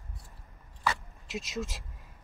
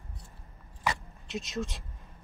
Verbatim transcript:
Чуть-чуть.